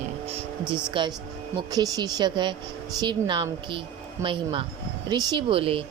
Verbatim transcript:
जिसका मुख्य शीर्षक है शिव नाम की महिमा। ऋषि बोले,